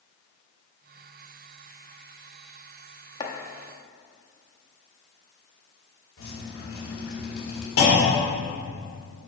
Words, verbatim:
(no speech)